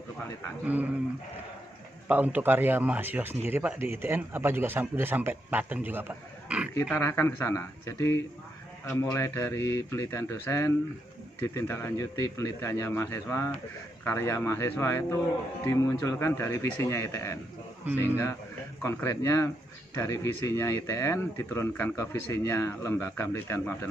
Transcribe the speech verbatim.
Revitalisasi. Hmm. Pak, untuk karya mahasiswa sendiri Pak di I T N apa juga sam udah sampai paten juga Pak? Kita arahkan ke sana. Jadi eh, mulai dari penelitian dosen, ditindaklanjuti penelitiannya mahasiswa, karya mahasiswa itu dimunculkan dari visinya I T N. Hmm. Sehingga konkretnya dari visinya I T N diturunkan ke visinya Lembaga Penelitian Pengabdian